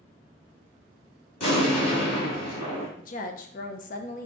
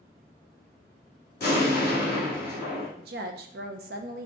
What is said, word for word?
Judge grows suddenly